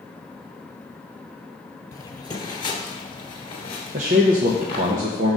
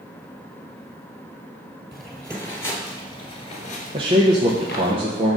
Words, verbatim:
A shave is looked upon as a form